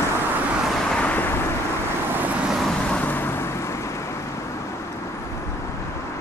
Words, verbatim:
(no speech)